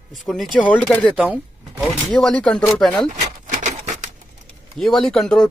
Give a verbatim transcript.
इसको नीचे होल्ड कर देता हूं और ये वाली कंट्रोल पैनल ये वाली कंट्रोल